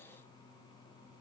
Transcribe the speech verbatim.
(no speech)